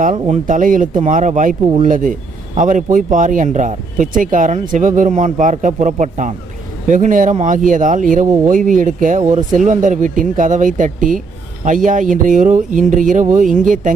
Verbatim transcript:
உன் தலையெழுத்து மாற வாய்ப்பு உள்ளது, அவரை போய் பார் என்றார். பிச்சைக்காரன் சிவபெருமான் பார்க்க புறப்பட்டான். வெகுநேரம் ஆகியதால் இரவு ஓய்வு எடுக்க ஒரு செல்வந்தர் வீட்டின் கதவை தட்டி, ஐயா, இன்று இரவு இன்று இரவு இங்கே தங்கி